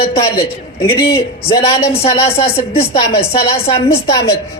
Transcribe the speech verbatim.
ታለች እንግዲህ ዘላለም ሰላሳ ስድስት ዓመት ሰላሳ አምስት ዓመት